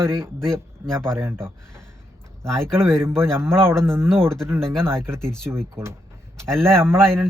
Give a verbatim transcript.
ഒരു ഇത് ഞാൻ പറയാം കേട്ടോ. നായ്ക്കൾ വരുമ്പോൾ നമ്മളവിടെ നിന്ന് കൊടുത്തിട്ടുണ്ടെങ്കിൽ നായ്ക്കൾ തിരിച്ചു പോയിക്കോളും. അല്ല നമ്മളതിന്